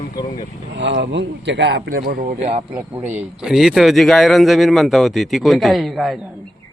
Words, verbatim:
करून घेतलं. हा मग ते काय आपल्या बरोबर आपल्या पुढे यायचं. आणि इथं जी गायरान जमीन म्हणता होती ती कोणती? गायरान